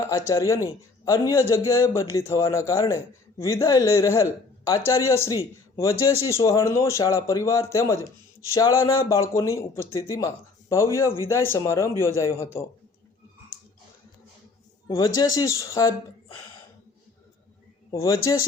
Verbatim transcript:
આચાર્યની અન્ય જગ્યાએ બદલી થવાના કારણે વિદાય લઈ રહેલ આચાર્ય શ્રી વજયસિંહ ચૌહાણનો શાળા પરિવાર તેમજ શાળાના બાળકોની ઉપસ્થિતિમાં ભવ્ય વિદાય સમારંભ યોજાયો હતો. વજયસિંહ સાહેબ વજયસિંહ